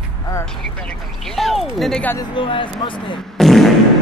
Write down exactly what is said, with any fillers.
All right. You better come get it. Oh! Then they got this little ass Mustang.